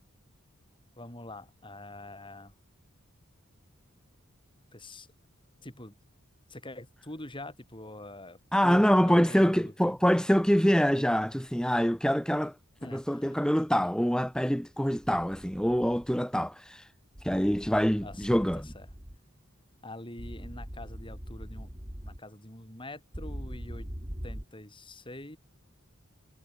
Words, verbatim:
Vamos lá. É... Tipo, você quer tudo já? Tipo, uh, Ah, não, pode ser o que, po- pode ser o que vier já. Tipo assim, ah, eu quero que ela, essa é, pessoa tenha o cabelo tal, ou a pele de cor de tal, assim, ou a altura tal. Que aí a gente vai tá certo, tá jogando. certo. Ali na casa de altura de um, na casa de um metro e oitenta e seis.